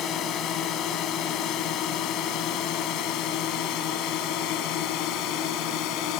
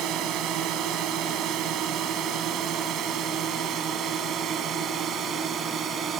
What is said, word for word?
(no speech)